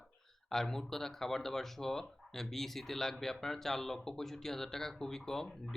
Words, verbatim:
আর মোট কথা খাবার দাবার সহ বিইসিতে লাগবে আপনার চার লক্ষ পঁয়ষট্টি হাজার টাকা, খুবই কম।